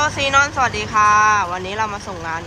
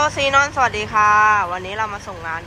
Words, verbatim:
ซีนอนสวัสดีค่ะวันนี้เรามาส่งงาน